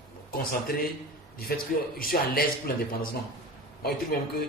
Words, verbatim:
concentré du fait que je suis à l'aise pour l'indépendance. Non. Moi, je trouve même que